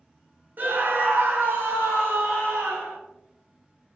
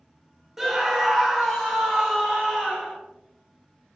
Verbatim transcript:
(no speech)